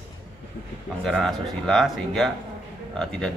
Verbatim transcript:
anggaran asusila sehingga uh, tidak